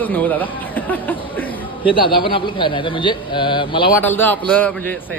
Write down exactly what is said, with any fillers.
नव्हतं दादा. हे दादा पण आपलं फॅन आहे, म्हणजे मला वाटायला तर आपलं म्हणजे